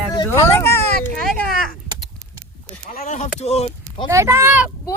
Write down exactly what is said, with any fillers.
খালেগা খায়েগা পালারা সব চোর